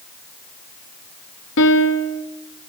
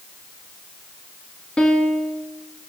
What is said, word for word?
(no speech)